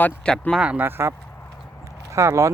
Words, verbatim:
ร้อนจัดมากนะครับถ้าร้อน